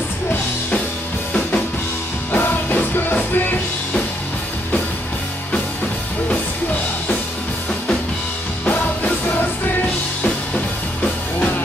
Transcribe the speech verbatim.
(no speech)